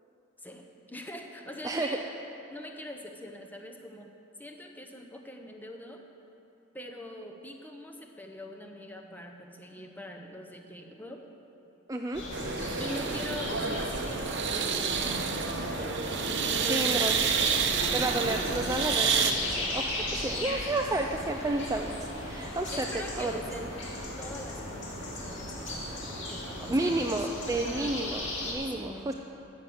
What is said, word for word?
Sí. O sea, no me quiero decepcionar, ¿sabes? Como siento que es un, ok, me endeudo, pero vi cómo se peleó una amiga para conseguir para los de J-Hope. Uh-huh. Y no quiero, o sea, sí, no, te va a doler, nos van a doler. Ojo, que sí, ya, ya vas a ver que siempre pensamos. Vamos a hacer todo mínimo, de mínimo, mínimo, justo.